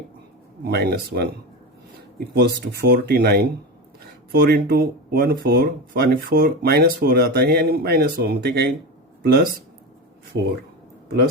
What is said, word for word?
minus one equals to forty-nine. four into one four आणि four minus four आता है यानी minus one ते काही plus four